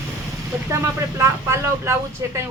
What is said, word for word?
બધામાં આપણે પાલવ બ્લાઉઝ છે કંઈ